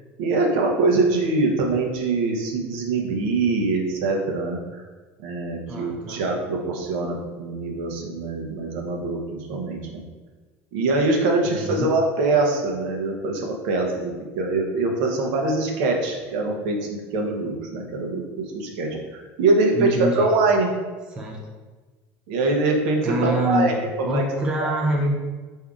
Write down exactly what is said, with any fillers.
E é aquela coisa de também de se desinibir, etcétera, né, que o Aham. teatro proporciona num nível, assim, mais mais amador, principalmente, né. E aí os caras tinham que fazer Uhum. uma peça, né, fazer uma peça, eu eu são vários esquetes que eram feitos em pequenos grupos, né, cada grupo com o seu esquete. E aí de repente vai para Entendi. online. Certo. E aí de repente você está online, Caramba, como é que você outra faz? reali